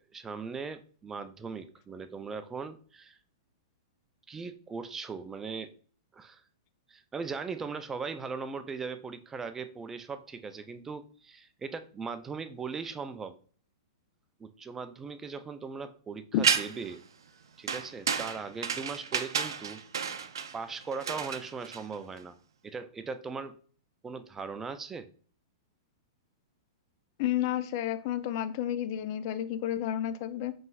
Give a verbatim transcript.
সামনে মাধ্যমিক, মানে তোমরা এখন কি করছো? মানে আমি জানি তোমরা সবাই ভালো নম্বর পেয়ে যাবে পরীক্ষার আগে পড়ে, সব ঠিক আছে, কিন্তু এটা মাধ্যমিক বলেই সম্ভব। উচ্চ মাধ্যমিকে যখন তোমরা পরীক্ষা দেবে, ঠিক আছে, তার আগের দু মাস পরে কিন্তু পাশ করাটাও অনেক সময় সম্ভব হয় না। এটা এটা তোমার কোনো ধারণা আছে? না স্যার, এখনো তো মাধ্যমিকই দিইনি, তাহলে কি করে ধারণা থাকবে?